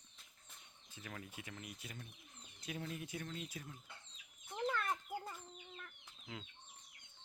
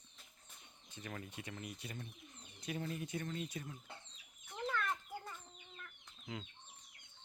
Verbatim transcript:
ചിരിമണി ചിരിമണി ചിരിമണി ചിരിമണി ചിരിമണി ചിരിമണി